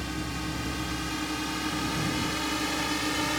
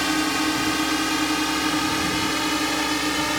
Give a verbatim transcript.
(no speech)